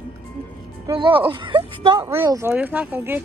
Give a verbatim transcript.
Good luck. It's not real, so it's not gonna get